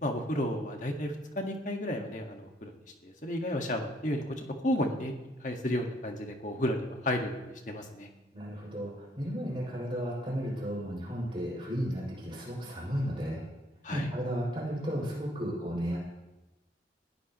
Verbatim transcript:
まあ、お風呂はだいたいふつかにいっかいぐらいはね、あの、お風呂にして、それ以外はシャワーっていう風にこうちょっと交互にね、いはいするような感じで、こうお風呂には入るようにしてますね。なるほど。十分にね、体を温めると、もう日本って冬になってきてすごく寒いので、ね、はい。体を温めるとすごくこうね